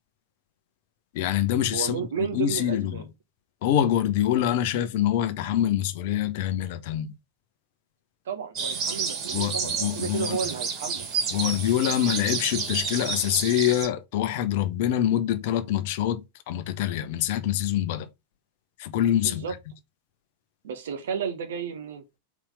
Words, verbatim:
يعني ده مش هو السبب مين مين ضمن الرئيسي اللي الاسباب؟ هو جوارديولا. انا شايف ان هو هيتحمل مسؤوليه كامله. طبعا هو هيتحمل مسؤوليه هو طبعا، هو كده كده هو اللي هيتحمل. جوارديولا ما لعبش بتشكيله اساسيه توحد ربنا لمده ثلاث ماتشات متتاليه من ساعه ما السيزون بدأ في كل المسابقات. بالظبط. بس الخلل ده جاي منين؟